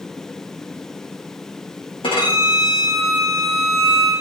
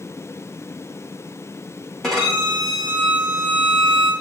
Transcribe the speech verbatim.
(no speech)